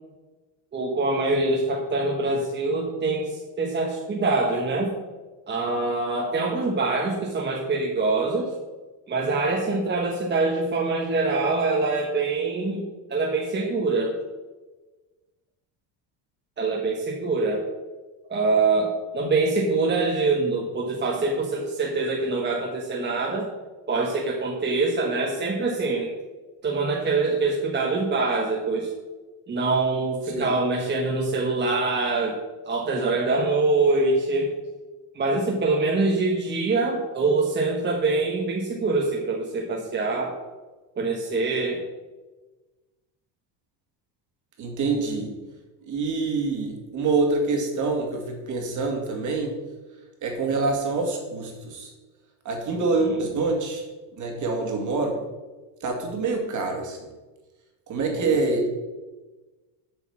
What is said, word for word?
O, como a maioria das capitais no Brasil, tem que ter certos cuidados, né? Ah, tem alguns bairros que são mais perigosos, mas a área central da cidade, de forma geral, ela é bem, ela é bem segura. Ela é bem segura. Ah, não bem segura de não poder falar cem por cento de certeza que não vai acontecer nada. Pode ser que aconteça, né? Sempre assim, tomando aquele- aqueles cuidados básicos. Não ficar Sim. mexendo no celular altas horas da noite. Mas assim, pelo menos de dia, o centro é bem, bem seguro, assim, para você passear, conhecer. Entendi. E uma outra questão que eu fico pensando também é com relação aos custos. Aqui em Belo Horizonte, né, que é onde eu moro, tá tudo meio caro assim. Como é que é